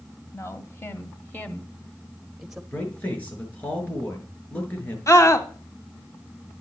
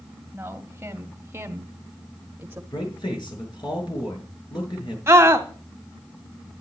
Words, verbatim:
No, him, him. It's a bright face of a tall boy. Look at him. Ah!